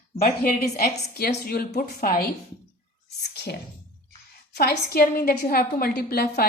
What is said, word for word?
but here it is x square, so you will put five square. five square means that you have to multiply five